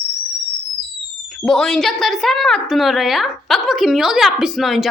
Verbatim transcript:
Bu oyuncakları sen mi attın oraya? Bak bakayım, yol yapmışsın oyuncak.